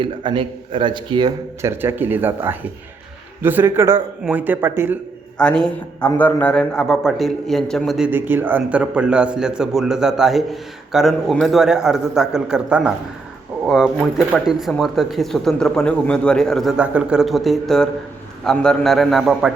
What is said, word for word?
अनेक राजकीय चर्चा केली जात आहे. दुसरीकडं मोहिते पाटील आणि आमदार नारायण आबा पाटील यांच्यामध्ये देखील अंतर पडलं असल्याचं बोललं जात आहे. कारण उमेदवारी अर्ज दाखल करताना मोहिते पाटील समर्थक हे स्वतंत्रपणे उमेदवारी अर्ज दाखल करत होते, तर आमदार नारायण आबा पाटील